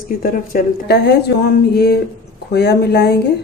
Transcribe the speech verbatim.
की तरफ चलता है। जो हम ये खोया मिलाएंगे